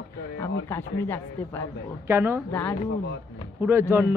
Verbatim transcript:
আমি কাশ্মীর আসতে পারবো। কেন? দারুণ, পুরো জন্য